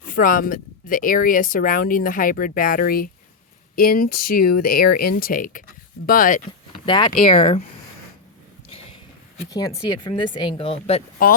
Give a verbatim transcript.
from the area surrounding the hybrid battery into the air intake. But that air, you can't see it from this angle, but all